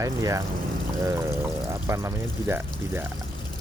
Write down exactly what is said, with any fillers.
lain yang eh, apa namanya tidak tidak